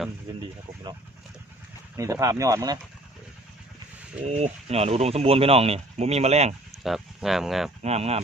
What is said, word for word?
เย็นดีครับผมพี่น้องนี่สภาพยอดมั้งนะโอ้ยอดอุดมสมบูรณ์พี่น้องนี่บุมีแมลงครับงามงามงามงาม